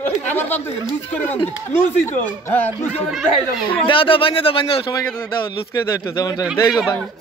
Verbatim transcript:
আমার বান্ধে লুজ করে বান্ধে লুজই তো হ্যাঁ লুজ করে দেখাই যাবো দাও দাও বান্ধে দাও বান্ধে সময় কত দাও লুজ করে দাও একটু যেমন দেখো বান্ধে